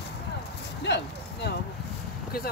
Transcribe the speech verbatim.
No. No. Because